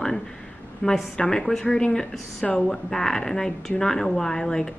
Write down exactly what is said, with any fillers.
on. My stomach was hurting so bad and I do not know why. Like,